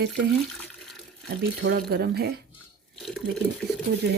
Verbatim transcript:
लेते हैं। अभी थोड़ा गर्म है लेकिन इसको जो है